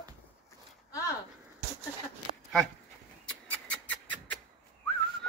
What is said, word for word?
はい。